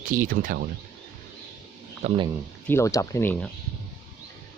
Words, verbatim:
ที่ตรงแถวนะตำแหน่งที่เราจับนั่นเองครับ